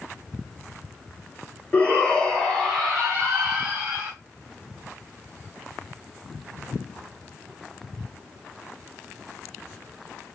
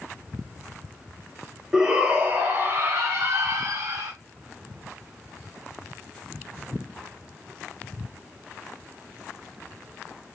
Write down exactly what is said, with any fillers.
(no speech)